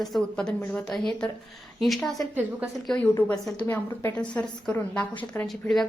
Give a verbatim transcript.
जास्त उत्पादन मिळवत आहे. तर इंस्टा असेल, फेसबुक असेल किंवा यूट्यूब असेल, तुम्ही अमृत पॅटर्न सर्च करून लाखो शेतकऱ्यांची फीडबॅक